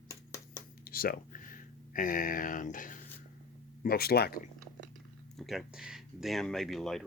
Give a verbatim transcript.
So, and most likely, okay, then maybe later